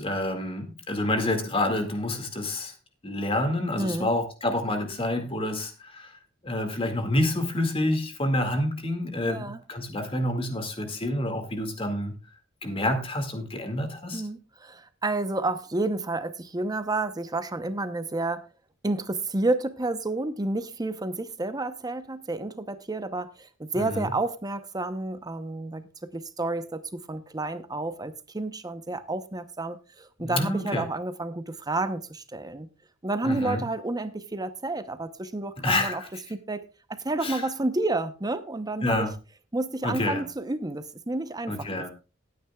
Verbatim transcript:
Ähm, also, du meintest ja jetzt grade, du musstest das lernen. Also, es war Mhm. auch gab auch mal 'ne Zeit, wo das, äh, vielleicht noch nicht so flüssig von der Hand ging. Äh, Ja. kannst du da vielleicht noch 'n bisschen was zu erzählen oder auch wie du's dann gemerkt hast und geändert hast? Mhm. Also, auf jeden Fall, als ich jünger war also, ich war schon immer 'ne sehr interessierte Person, die nicht viel von sich selber erzählt hat, sehr introvertiert, aber sehr, sehr Mhm. aufmerksam. Ähm, da gibt's wirklich Storys dazu von klein auf, als Kind schon sehr aufmerksam. Und dann habe Ah, ich halt auch okay. angefangen, gute Fragen zu stellen. Und dann haben die Leute Mhm. halt unendlich viel erzählt, aber zwischendurch kam dann auch das Feedback: „Erzähl doch mal was von dir“, ne? Und dann habe ich Ja, musste ich okay. anfangen zu üben. Das ist mir nicht einfach Okay.